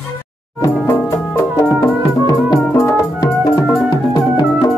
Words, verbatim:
(no speech)